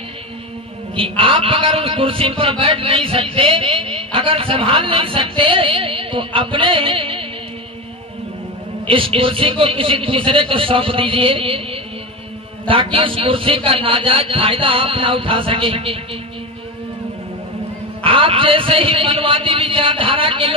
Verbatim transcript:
कि आप अगर उस कुर्सी पर बैठ नहीं सकते, अगर संभाल नहीं सकते, तो अपने इस कुर्सी को किसी दूसरे को सौंप दीजिए, ताकि उस कुर्सी का नाजायज फायदा आप ना उठा सके। आप जैसे ही मनवादी विचारधारा के